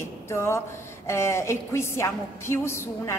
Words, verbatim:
Eh, e qui siamo più su una